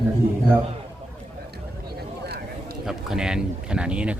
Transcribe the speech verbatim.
นาทีครับครับคะแนนขณะนี้นะครับ